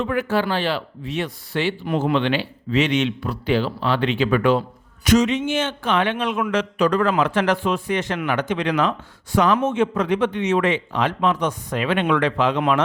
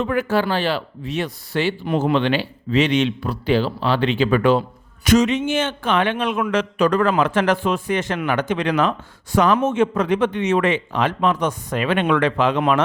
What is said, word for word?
തൊടുപുഴക്കാരനായ V S Syed മുഹമ്മദിനെ വേദിയിൽ പ്രത്യേകം ആദരിക്കപ്പെട്ടു. ചുരുങ്ങിയ കാലങ്ങൾ കൊണ്ട് തൊടുപുഴ മർച്ചൻ്റ് അസോസിയേഷൻ നടത്തിവരുന്ന സാമൂഹ്യ പ്രതിബദ്ധതയുടെ ആത്മാർത്ഥ സേവനങ്ങളുടെ ഭാഗമാണ്